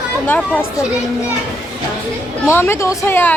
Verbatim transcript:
Bunlar pasta benim ya. Muhammed olsa yer.